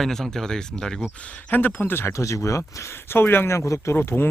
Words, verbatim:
있는 상태가 되겠습니다. 그리고 핸드폰도 잘 터지고요. 서울 양양 고속도로 동호